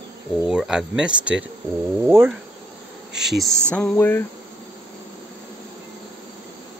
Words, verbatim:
or I've missed it, or she's somewhere